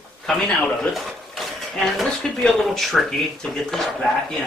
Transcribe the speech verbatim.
coming out of it. And this could be a little tricky to get this back in.